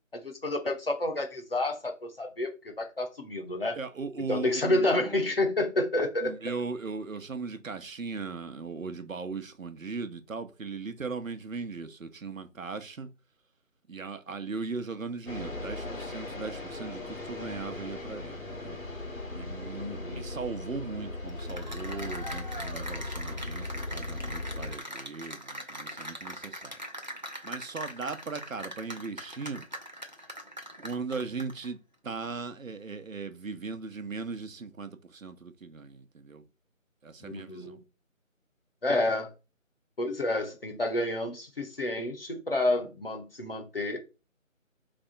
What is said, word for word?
Às vezes, quando eu pego só para organizar, sabe, para eu saber, porque vai que tá sumindo, né? É, o, então o, tem que saber também. eu, eu, eu chamo de caixinha ou de baú escondido e tal, porque ele literalmente vem disso. Eu tinha uma caixa e a, ali eu ia jogando dinheiro. dez por cento, dez por cento de tudo que eu ganhava ia para ali. E me salvou muito, como salvou dentro do meu relacionamento, casamento várias vezes. Isso é muito necessário. Mas só dá para, cara, para investir quando a gente está é, é, é, vivendo de menos de cinquenta por cento do que ganha, entendeu? Essa é a minha visão. É, pois é, você tem que estar ganhando o suficiente para man- se manter